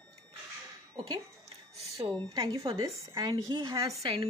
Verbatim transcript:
Okay, so thank you for this. And he has sent